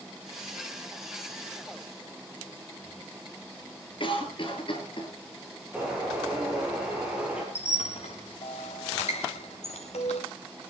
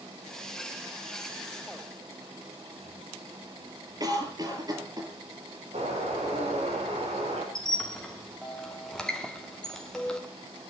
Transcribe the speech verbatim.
(no speech)